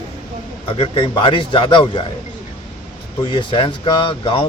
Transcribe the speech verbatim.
अगर कहीं बारिश ज़्यादा हो जाए तो ये सैंस का गांव